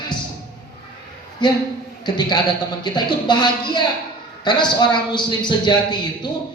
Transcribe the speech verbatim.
Ya, ketika ada teman kita ikut bahagia. Karena seorang muslim sejati itu